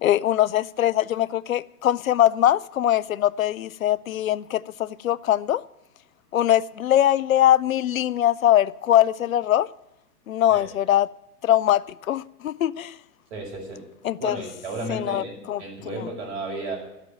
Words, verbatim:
eh, uno se estresa. Yo me creo que con C más más, como ese no te dice a ti en qué te estás equivocando, uno es lea y lea mil líneas a ver cuál es el error. No, Sí, eso era traumático. sí, sí, sí. Bueno, y Entonces, sí, no, seguramente como en tu que no. época no había